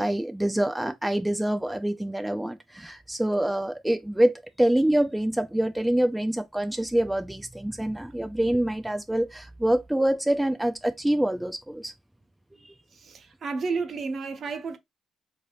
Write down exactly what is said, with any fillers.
I deserve uh, I deserve everything that I want. So uh, it, with telling your brain sub, you're telling your brain subconsciously about these things, and uh, your brain might as well work towards it and uh, achieve all those goals. Absolutely. Now, if I put